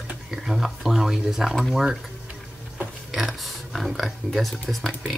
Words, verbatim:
Here, how about Flowey? Does that one work? Yes. I'm, I can guess what this might be.